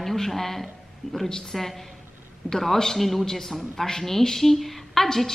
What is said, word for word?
że rodzice, dorośli ludzie są ważniejsi, a dzieci